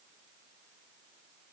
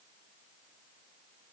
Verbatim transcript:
(no speech)